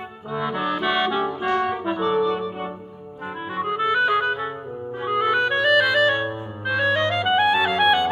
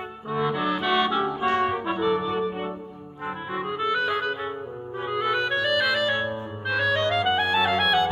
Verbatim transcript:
(no speech)